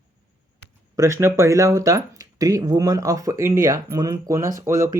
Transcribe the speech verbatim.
प्रश्न पहिला होता ट्री वुमन ऑफ इंडिया म्हणून कोणास ओळखले